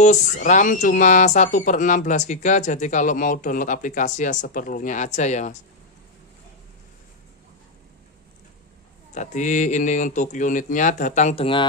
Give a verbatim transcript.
Terus RAM cuma satu per enam belas giga, jadi kalau mau download aplikasi ya seperlunya aja ya Mas. Tadi ini untuk unitnya datang dengan